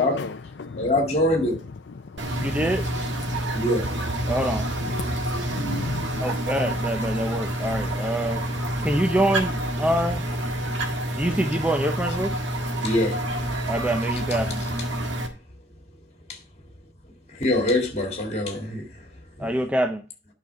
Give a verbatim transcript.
And I joined it. You did? Yeah. Hold on. Oh, bad, bad, bad, that works. All right. Uh, can you join? Uh, do you see Debo on your friends list? Yeah. I bet maybe you got him. He on Xbox. I got him here. Are you a captain?